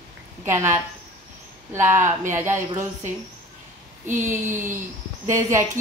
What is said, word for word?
ganar la medalla de bronce. Y desde aquí